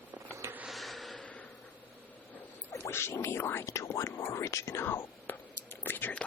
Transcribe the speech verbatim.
Wishing Me Like to One More Rich in Hope featured